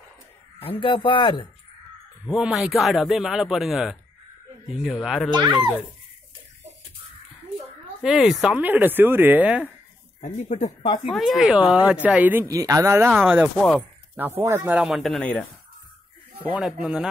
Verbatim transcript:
அங்க பார். Oh my God, அப்படியே மேலே பாருங்க. இங்க வேற லெவல்ல இருக்காரு. ஏய் செம்மையா கிட்ட சிவரு தண்ணி பட்டு பாசி. ஐயோ சா, இது அதனால தான் அதை போ நான் ஃபோன் எடுத்து வராம வந்துட்டேன்னு நினைக்கிறேன். ஃபோன் எடுத்து வந்தேன்னா